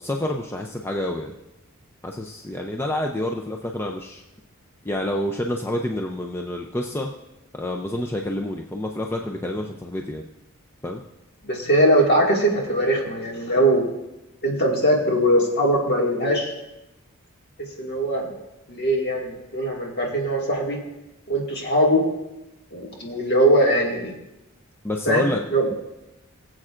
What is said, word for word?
سفر مش هحس بحاجه قوي يعني. حاسس يعني ده العادي برضه في الاول وفي الاخر. انا مش يعني لو شلنا صاحبتي من الم- من القصه آه، ما اظنش هيكلموني، فهم في الاول وفي الاخر بيكلموني عشان صاحبتي يعني. فاهم؟ بس هي لو اتعكست هتبقى رخمة، يعني لو انت مسافر واصحابك ما لهاش، تحس ان هو ليه يعني تقول احنا انتوا عارفين ان هو صاحبي وانتوا صحابه، واللي هو يعني بس هقول فاهم لك،